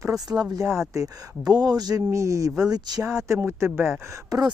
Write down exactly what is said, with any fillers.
прославляти. Боже мій, величатиму Тебе,